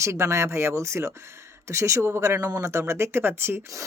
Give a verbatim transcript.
শিক বানায়া ভাইয়া বলছিল। তো সেই শুভ উপকারের নমুনা তো আমরা দেখতে পাচ্ছি।